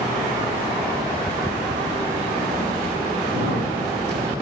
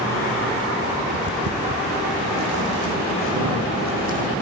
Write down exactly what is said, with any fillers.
(no speech)